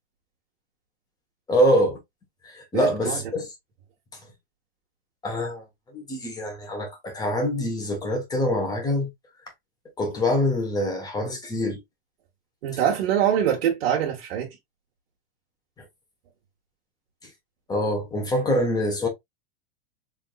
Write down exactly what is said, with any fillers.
اه، لا بس بس انا عندي يعني انا كان عندي ذكريات كده مع العجل. كنت بعمل حوادث كتير. انت عارف ان انا عمري ما ركبت عجلة في حياتي. اه، ومفكر ان سواقة